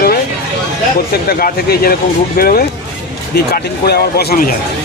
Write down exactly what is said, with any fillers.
প্রত্যেকটা গা থেকে যেরকম রুট বেরোবে দিয়ে কাটিং করে আবার বসানো যায়।